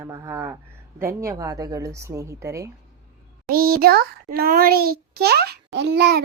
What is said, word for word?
ನಮಃ. ಧನ್ಯವಾದಗಳು ಸ್ನೇಹಿತರೆ. ವಿಡಿಯೋ ನೋಡಿಕ್ಕೆ ಎಲ್ಲರೂ